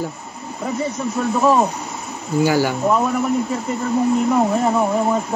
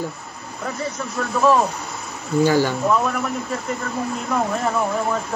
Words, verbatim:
Francis, ang sweldo ko. Nga lang. Kawawa naman yung caretaker mong ninong. Ayan o, yung mga